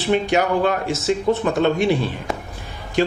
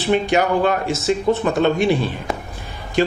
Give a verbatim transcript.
में क्या होगा इससे कुछ मतलब ही नहीं है।